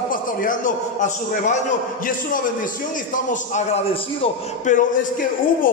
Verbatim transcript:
pastoreando a su rebaño y es una bendición y estamos agradecidos, pero es que hubo